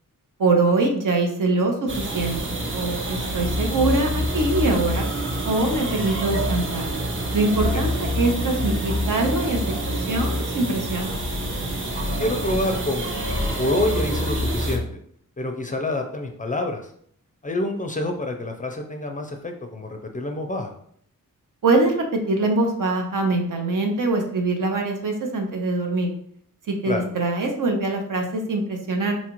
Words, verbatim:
Por hoy ya hice lo suficiente, o estoy segura aquí y ahora, o me permito descansar. Lo importante es transmitir calma y aceptación sin presión. Quiero probar con por hoy ya hice lo suficiente, pero quizá la adapte a mis palabras. ¿Hay algún consejo para que la frase tenga más efecto, como repetirla en voz baja? Puedes repetirla en voz baja, mentalmente o escribirla varias veces antes de dormir. Si te Claro. distraes, vuelve a la frase sin presionar.